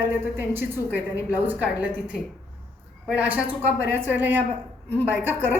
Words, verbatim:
तर त्यांची चूक आहे, त्यांनी ब्लाऊज काढलं तिथे. पण अशा चुका बऱ्याच वेळेला ह्या बायका करत